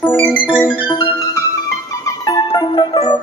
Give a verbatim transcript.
(no speech)